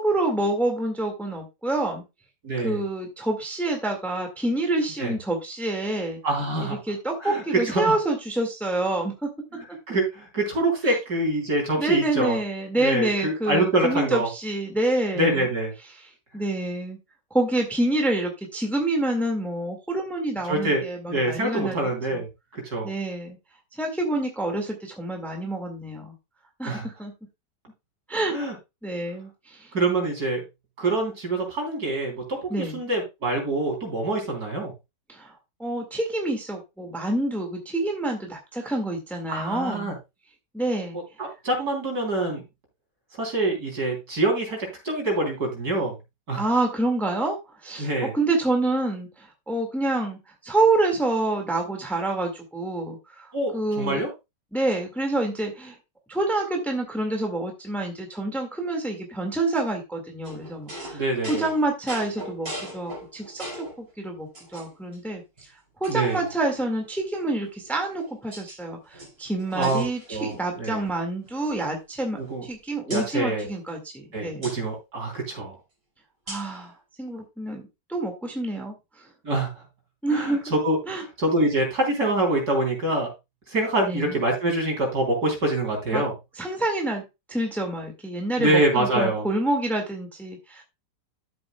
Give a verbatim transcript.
함부로 먹어 본 적은 없고요. 네. 그 접시에다가 비닐을 씌운 네. 접시에 아. 이렇게 떡볶이를 그쵸. 세워서 주셨어요. 그 그 초록색 그 이제 접시 있죠. 네네네. 네. 네네. 그 그 알록달록한 거. 국민접시. 네. 네네네. 네. 거기에 비닐을 이렇게 지금이면은 뭐 호르몬이 나오는 절대 게 막 네 난리가 생각도 못 나겠죠. 하는데. 그쵸. 네. 생각해 보니까 어렸을 때 정말 많이 먹었네요. 네. 그러면 이제 그런 집에서 파는 게 뭐 떡볶이 네. 순대 말고 또 뭐뭐 있었나요? 어 튀김이 있었고 만두 그 튀김 만두 납작한 거 있잖아요. 아. 네. 뭐 납작만두면은 사실 이제 지역이 살짝 특정이 돼 버리거든요. 아 그런가요? 어 네. 근데 저는 어 그냥 서울에서 나고 자라 가지고 어 그 정말요? 네 그래서 인제 초등학교 때는 그런 데서 먹었지만 인제 점점 크면서 이게 변천사가 있거든요. 그래서 뭐 네네네. 포장마차에서도 먹기도 하고 즉석 떡볶이를 먹기도 하고 그런데 네. 포장마차에서는 튀김을 이렇게 쌓아 놓고 파셨어요. 아 김말이, 튀 그쵸. 납작 네. 만두, 야채 마 그리고 튀김, 오징어 야채 튀김까지. 네 네. 오징어. 아 그쵸. 아 생각해 보면 또 먹고 싶네요. 저도 저도 이제 타지 생활하고 있다 보니까 생각하 이렇게 네. 말씀해 주시니까 더 먹고 싶어지는 것 막 같아요. 상상이 나 들죠. 막 이렇게 옛날에 네 먹던 그런 맞아요. 골목이라든지